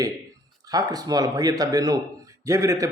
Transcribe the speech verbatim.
હા ક્રિસ્મોલ ભાઈએ તા બહેનો જેવી રીતે